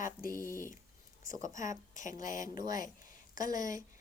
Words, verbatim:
าพดีสุขภาพแข็งแรงด้วยก็เลย